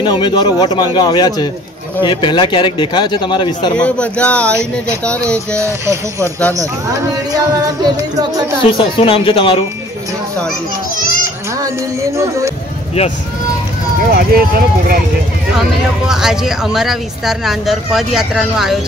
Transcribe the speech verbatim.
ઉમેદવારો વોટ માંગવા આવ્યા છે, એ પહેલા ક્યારેક દેખાયા છે તમારા વિસ્તારમાં? એ બધા આવીને જતા રહે છે, કશું કરતા નથી. શું નામ છે તમારું? યસ. આજે શેનો પ્રોગ્રામ છે? અમે લોકો આજે અમારા વિસ્તારના અંદર પદયાત્રાનું આયોજન